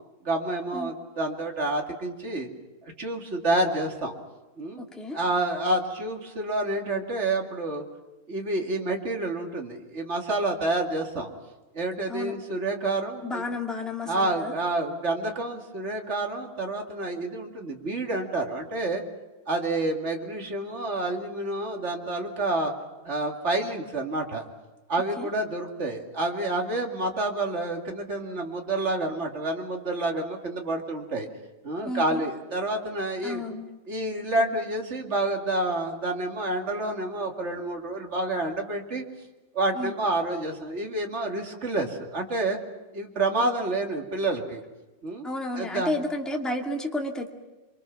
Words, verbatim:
Gum ఏమో దాంతోటి అతికించి ట్యూబ్స్ తయారు చేస్తాం. హ్మ్. ఓకే. ఆహ్, ఆ ట్యూబ్స్‌లోనేంటంటే అప్పుడు ఇవి ఈ మెటీరియల్ ఉంటుంది. ఈ మసాలా తయారు చేస్తాం. ఏమిటది? అవును. సూర్యకారం, బాణం, బాణం ఆ! మసాలా కదా! ఆ! గంధకం, సూర్యకారం తర్వాతన ఇది ఉంటుంది. బీడ్ అంటారు. అంటే అది మెగ్నీషియము, అల్యూమినియం దాని తాలూకా ఆహ్, ఫైలింగ్స్ అన్నమాట. అవి ఓకే. కూడా దొరుకుతాయి. అవి అవే మతాబాలు కింద కింద ముద్దల్లాగా అన్నమాట. వెన్న ముద్దల్లాగేమో కింద పడుతూ ఉంటాయి. ఆ! హుహు. ఖాళీ. తర్వాతన ఈ అవును. ఈ ఇలాంటివి చేసి బాగా దా దాన్నేమో ఎండలోనేమో ఒక రెండు, మూడు రోజులు బాగా ఎండబెట్టి హ్మ్. వాటినేమో ఆరోజు చేస్తాం. ఇవేమో రిస్క్‌లెస్ అంటే ఇవి ప్రమాదం లేనివి పిల్లలకి. హ్మ్. అవునవునులే. అంటే దాని ఎందుకంటే బయట నుంచి కొన్ని తె